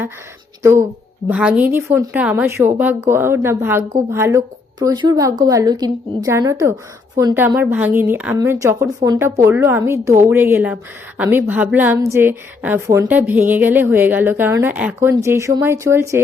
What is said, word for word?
তো ভাঙেনি ফোনটা। আমার সৌভাগ্য না ভাগ্য ভালো, প্রচুর ভাগ্য ভালো, কিন্তু জানো তো ফোনটা আমার ভাঙেনি। আমি যখন ফোনটা পড়লো আমি দৌড়ে গেলাম, আমি ভাবলাম যে ফোনটা ভেঙে গেলে হয়ে গেল, কেননা এখন যে সময় চলছে